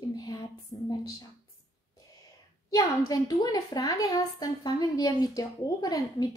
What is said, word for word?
im Herzen, mein Schatz. Ja, und wenn du eine Frage hast, dann fangen wir mit der oberen, mit